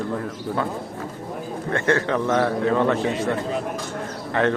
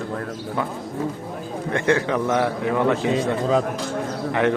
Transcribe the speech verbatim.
Bak. Eyvallah, eyvallah gençler. Hayırlı